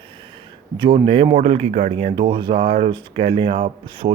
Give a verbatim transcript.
जो नए मॉडल की गाड़ियाँ हैं दो हज़ार कह लें आप